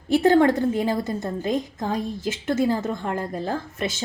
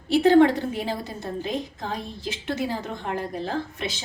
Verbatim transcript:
ಈ ಥರ ಮಾಡೋದ್ರಿಂದ ಏನಾಗುತ್ತೆ ಅಂತಂದರೆ ಕಾಯಿ ಎಷ್ಟು ದಿನ ಆದರೂ ಹಾಳಾಗಲ್ಲ, ಫ್ರೆಶ್